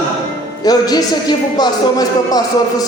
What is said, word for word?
Eu disse aqui para o pastor, mas para o pastor falou assim,